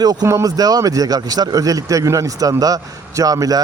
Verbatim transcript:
Okumamız devam edecek arkadaşlar. Özellikle Yunanistan'da camiler,